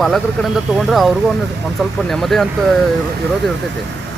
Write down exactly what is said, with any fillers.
ಪಾಲಕರ ಕಡೆಯಿಂದ ತೊಗೊಂಡ್ರೆ ಅವ್ರಿಗೂ ಒಂದು ಒಂದು ಸ್ವಲ್ಪ ನೆಮ್ಮದಿ ಅಂತ ಇರೋದು ಇರ್ತೈತಿ.